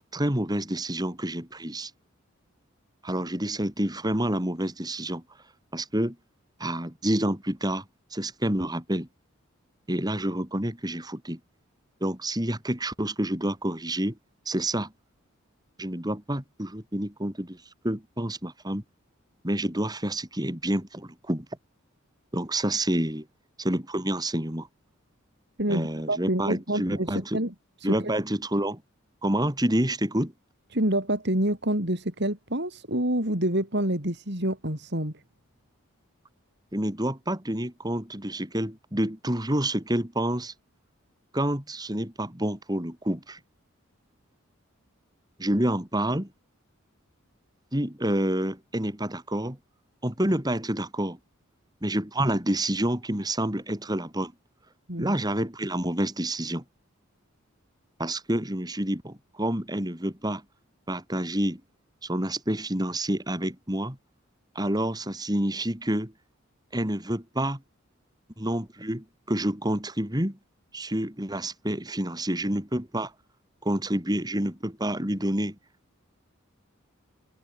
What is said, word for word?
très mauvaise décision que j'ai prise. Alors, je dis, ça a été vraiment la mauvaise décision. Parce que, à dix ans plus tard, c'est ce qu'elle me rappelle. Et là, je reconnais que j'ai fauté. Donc, s'il y a quelque chose que je dois corriger, c'est ça. Je ne dois pas toujours tenir compte de ce que pense ma femme, mais je dois faire ce qui est bien pour le couple. Donc, ça, c'est le premier enseignement. Euh, je ne vais pas, je vais pas, être, je vais pas être trop long. Comment tu dis? Je t'écoute. Tu ne dois pas tenir compte de ce qu'elle pense ou vous devez prendre les décisions ensemble? Je ne dois pas tenir compte de, ce qu'elle, de toujours ce qu'elle pense quand ce n'est pas bon pour le couple. Je lui en parle. Si euh, elle n'est pas d'accord, on peut ne pas être d'accord, mais je prends la décision qui me semble être la bonne. Là, j'avais pris la mauvaise décision. Parce que je me suis dit, bon, comme elle ne veut pas partager son aspect financier avec moi, alors ça signifie que elle ne veut pas non plus que je contribue sur l'aspect financier. Je ne peux pas contribuer, je ne peux pas lui donner